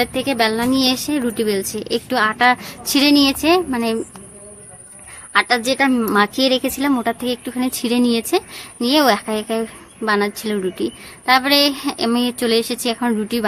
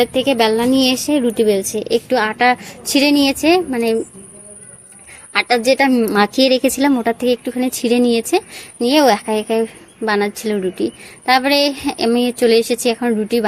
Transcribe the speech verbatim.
থেকে বেলনা নিয়ে এসে রুটি বেলছে। একটু আটা ছিঁড়ে নিয়েছে, মানে আটা যেটা মাখিয়ে রেখেছিলাম ওটার থেকে একটুখানি ছিঁড়ে নিয়েছে, নিয়ে ও একা একাই বানাচ্ছিল রুটি। তারপরে আমি চলে এসেছি এখন রুটি